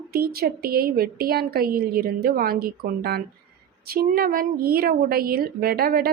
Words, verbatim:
தீச்சட்டியை வெட்டியான் கையில் இருந்து வாங்கி கொண்டான். சின்னவன் ஈர உடையில் வெடவெட